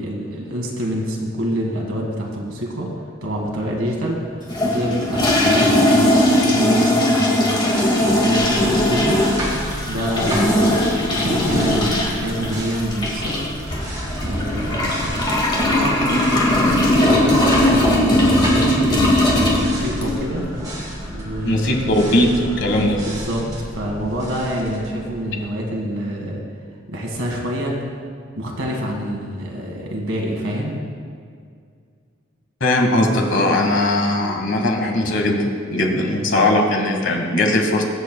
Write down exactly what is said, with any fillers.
الانسترومنتس وكل الادوات بتاعت الموسيقى طبعا بطريقه ديجيتال. موسيقى وبيت والكلام ده بالظبط. فالموضوع ده يعني انا شايفه من الهوايات اللي بحسها شويه مختلفه عن ال- الباقي، فاهم؟ فاهم قصدك. اه انا عامة بحب الموسيقى جدا جدا بصراحة. لو كان جات لي الفرصة